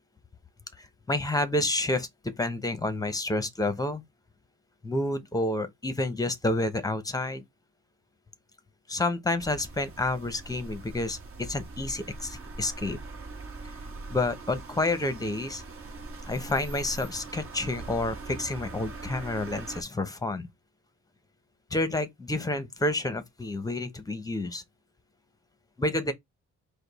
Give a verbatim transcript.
My habits shift depending on my stress level, mood, or even just the weather outside. Sometimes I'll spend hours gaming because it's an easy ex- escape. But on quieter days, I find myself sketching or fixing my old camera lenses for fun. They're like different version of me waiting to be used. By the day,